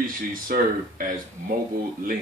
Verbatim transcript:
She served as mobile link.